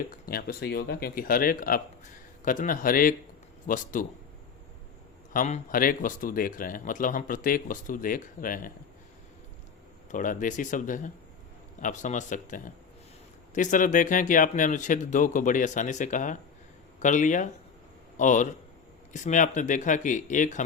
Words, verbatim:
यहाँ पे सही होगा, क्योंकि हर एक आप कहते ना हर एक वस्तु, हम हर एक वस्तु देख रहे हैं, मतलब हम प्रत्येक वस्तु देख रहे हैं। थोड़ा देसी शब्द है, आप समझ सकते हैं। तो इस तरह देखें कि आपने अनुच्छेद दो को बड़ी आसानी से कहा कर लिया, और इसमें आपने देखा कि एक